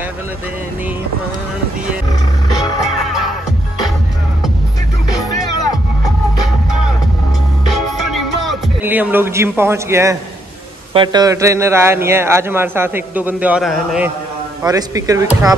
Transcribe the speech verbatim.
Level ਤੇ ਨਹੀਂ ਪਾਉਂਦੀ ਏ हम लोग जिम पहुंच गए हैं बट ट्रेनर आया नहीं है। आज हमारे साथ एक दो बंदे और आए हैं नए और स्पीकर भी खराब